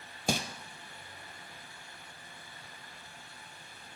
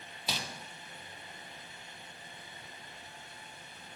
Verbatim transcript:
(no speech)